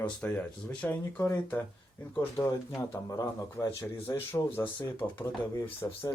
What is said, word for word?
стоять звичайні корита. Він кожного дня, там, ранок, ввечері зайшов, засипав, продивився, все